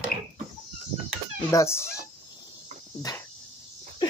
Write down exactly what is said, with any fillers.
दस